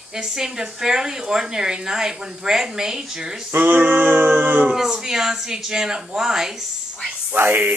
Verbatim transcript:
It seemed a fairly ordinary night when Brad Majors, Boo. his fiancée Janet Weiss, Weiss. Weiss.